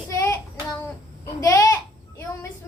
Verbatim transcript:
Kasi, nang, hindi, yung mismo